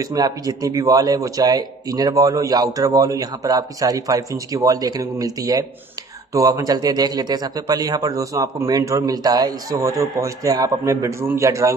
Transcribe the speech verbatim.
इसमें आपकी जितनी भी वॉल है वो चाहे इनर वॉल हो या आउटर वॉल हो, यहाँ पर आपकी सारी फाइव इंच की वॉल देखने को मिलती है। तो अब हम चलते हैं देख लेते हैं। सबसे पहले यहाँ पर दोस्तों आपको मेन डोर मिलता है। इससे होते हुए पहुँचते हैं आप अपने बेडरूम या ड्राइंग